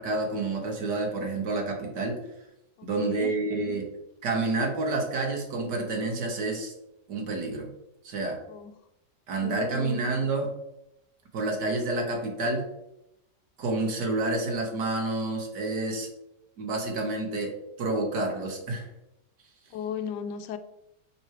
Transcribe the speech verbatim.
como en otras ciudades, por ejemplo, la capital, Okey. donde caminar por las calles con pertenencias es un peligro. O sea, Oh, andar okey. caminando por las calles de la capital con celulares en las manos es básicamente provocarlos. Oh, no, no sabía.